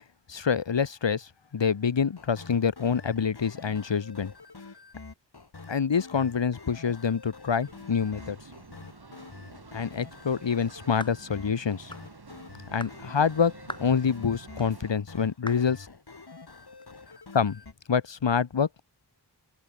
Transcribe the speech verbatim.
Stre- less stress, they begin trusting their own abilities and judgment. And this confidence pushes them to try new methods and explore even smarter solutions. And hard work only boosts confidence when results come, but smart work